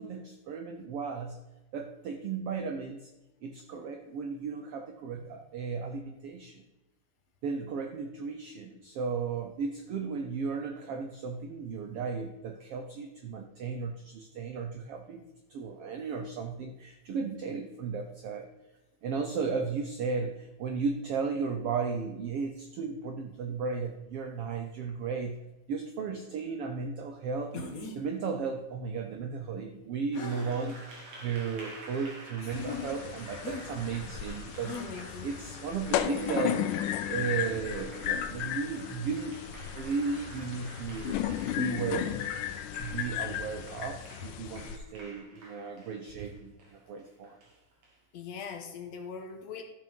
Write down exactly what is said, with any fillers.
the experiment was that taking vitamins it's correct when you don't have the correct uh, uh, alimentation, the correct nutrition. So it's good when you are not having something in your diet that helps you to maintain or to sustain or to help you to learn or something. You can take it from that side. And also, as you said, when you tell your body, yeah, it's too important to celebrate, you're nice, you're great, just for staying a mental health, the mental health, oh my god, the mental health, if we move on to food, to mental health, and that, that's amazing because it's one of the things that uh, you, you really you need to be aware, be aware of if you want to stay in a great shape, in a great form. Yes, in the world we